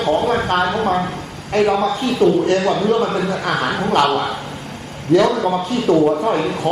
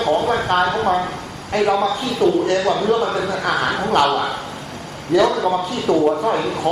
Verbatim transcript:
ของร่างกายของมันไอเรามาขี้ตู่เองว่าเนื้อมันเป็นอาหารของเราอ่ะเดี๋ยวมันก็มาขี้ตู่ถ้าไอ้